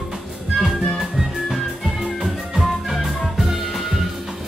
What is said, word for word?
(no speech)